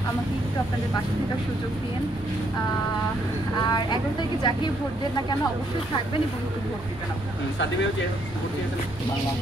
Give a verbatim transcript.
আমাকে একটু আপনাদের পাশে থাকার সুযোগ দিন। আর এগারো তারিখে যাকেই ভোট দেন না কেন অবশ্যই থাকবেন এবং একটু ভোট দিবেন আপনারা।